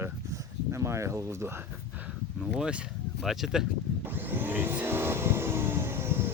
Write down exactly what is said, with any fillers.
Немає глузду. Ну ось, бачите? Дивіться.